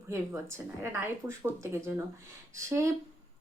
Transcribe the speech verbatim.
Heavy পাচ্ছে না, এটা নারী পুরুষ প্রত্যেকের জন্য। সে